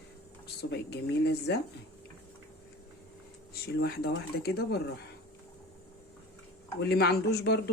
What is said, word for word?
بصوا بقت جميله ازاي. شيل واحده واحده كده بالراحه، واللي ما عندوش برضو